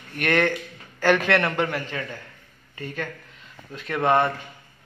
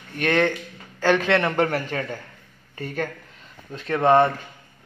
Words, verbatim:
ये L P I number mentioned है, ठीक है। उसके बाद